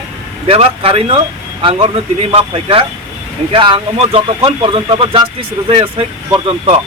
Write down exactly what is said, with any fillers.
bebak karino angorno tini ma phaika hingke ang omo jotokon porjonto bo justice rejai sai porjonto